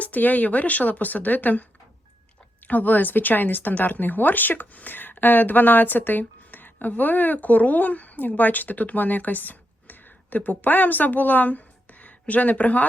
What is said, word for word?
Я її вирішила посадити в звичайний стандартний горщик дванадцятий, в кору. Як бачите, тут в мене якась типу пемза була, вже не пригадую.